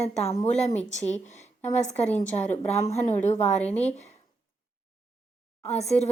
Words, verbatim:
తాంబూలం ఇచ్చి నమస్కరించారు. బ్రాహ్మణుడు వారిని ఆశీర్వ